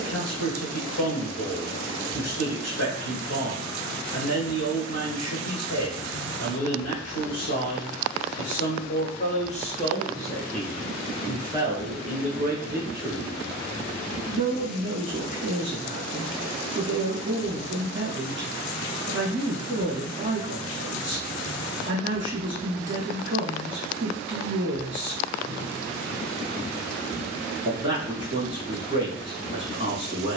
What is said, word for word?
Caspar took it from the boy, who stood expectant by, and then the old man shook his head, and with a natural sigh, "'Tis some poor fellow's skull," said he, "who fell in the great victory." No one knows or cares about him, for they are all been buried. I knew her in bygone days, and now she has been dead and gone these fifty years. Of that which once was great has passed away.